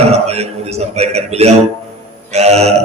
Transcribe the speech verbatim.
apa yang mau disampaikan beliau. Ya,